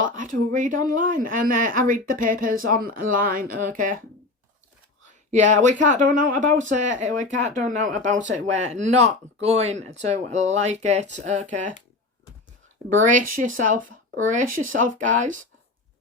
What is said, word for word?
I do read online, and uh, I read the papers online, okay? Yeah, we can't do nothing about it, we can't do nothing about it, we're not going to like it, okay? Brace yourself, brace yourself, guys.